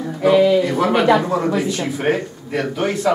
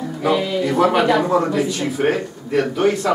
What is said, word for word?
No, e vorba de numărul de cifre de doi sau